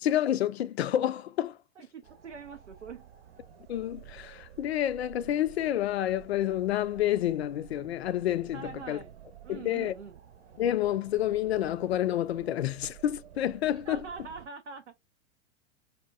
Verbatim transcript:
違うでしょ、きっと。あ、きっと違います、それ。うん、で、なんか先生はやっぱりその南米人なんですよね。アルゼンチンとかから来はいはい。うんうんうて、ん。でもうすごいみんなの憧れの的みたいな感じですね。